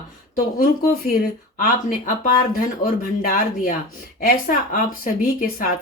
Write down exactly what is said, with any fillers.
तो उनको फिर आपने अपार धन और भंडार दिया। ऐसा आप सभी के साथ